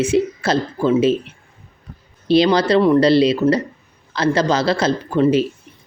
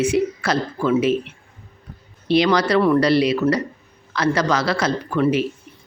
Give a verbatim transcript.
వేసి కలుపుకోండి. ఏమాత్రం ఉండలు లేకుండా అంత బాగా కలుపుకోండి.